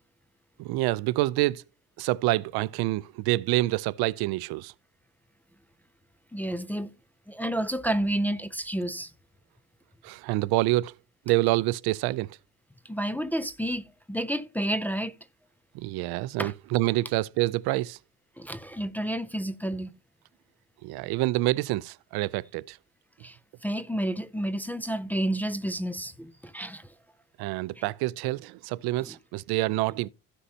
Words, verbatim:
Yes, because they supply, I can, they blame the supply chain issues. Yes, they and also convenient excuse. And the Bollywood, they will always stay silent. Why would they speak? They get paid, right? Yes, and the middle class pays the price. Literally and physically. Yeah, even the medicines are affected. Fake medi- medicines are dangerous business. And the packaged health supplements, means they are not e-